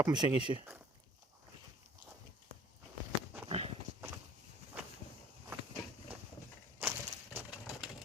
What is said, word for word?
yapmışsın işi.